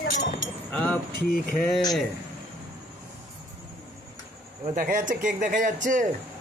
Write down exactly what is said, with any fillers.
अब ठीक है। ও দেখা যাচ্ছে, কেক দেখা যাচ্ছে।